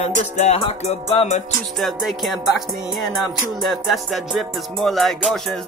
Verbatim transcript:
And this that Hakabama two-step, they can't box me in, I'm too left. That's that drip, it's more like oceans.